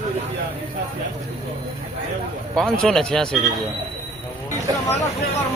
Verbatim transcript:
પાંચસો ને છ્યાસી રૂપિયા.